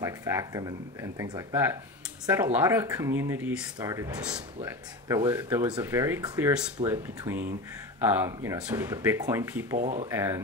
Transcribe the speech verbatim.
like Factom and, and things like that, is that a lot of communities started to split. There was, there was a very clear split between, um, you know, sort of the Bitcoin people and